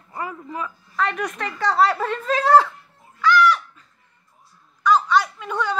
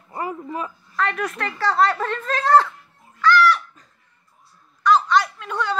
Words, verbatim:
Ej, du stikker røg på din finger. Au! Au, ej, min hud er